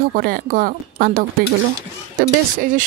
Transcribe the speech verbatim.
পরে বাঁধাকপিগুলো তো বেশ এই যে